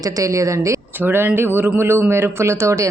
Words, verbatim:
అయితే తెలియదండి. చూడండి ఉరుములు మెరుపులతోటి